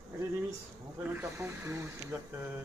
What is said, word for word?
Allez Demis, rentrez dans le carton, c'est-à-dire que